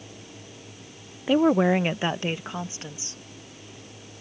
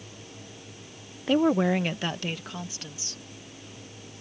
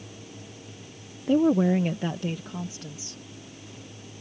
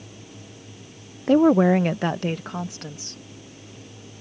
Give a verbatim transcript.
They were wearing it that day to Constance.